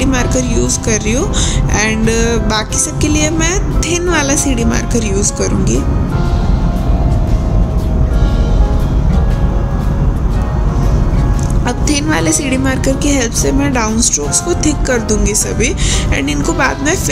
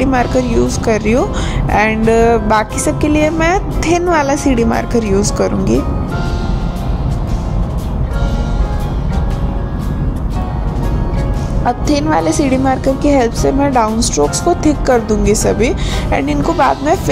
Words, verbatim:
Marker use कर रही हूँ एंड बाकी सब के लिए मैं थिन वाला सीढ़ी मार्कर यूज़ करूँगी। अब थिन वाले सीढ़ी मार्कर की हेल्प से मैं डाउन स्ट्रोक्स को थिक कर दूंगी सभी एंड इनको बाद में